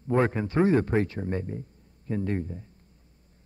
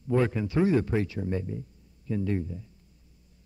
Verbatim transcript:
working through the preacher maybe can do that.